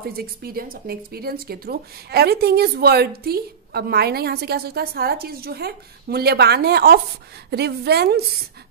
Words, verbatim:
His experience, अपने experience के through. Everything is worthy, अब मायना यहाँ से क्या सकता है, सारा चीज जो है मूल्यवान है, ऑफ रिवरेंस